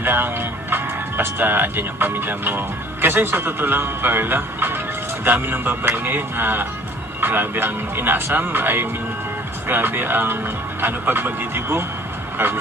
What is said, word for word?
lang, basta andyan yung pamilya mo. Kasi sa totoo lang, Carla, ang dami ng babae ngayon na grabe ang inasam. I mean, grabe ang ano pag magdidibo.